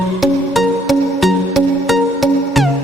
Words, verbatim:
(no speech)